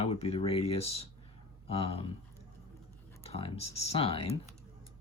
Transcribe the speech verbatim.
would be the radius um, times sine